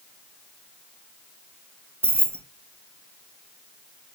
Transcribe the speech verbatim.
(no speech)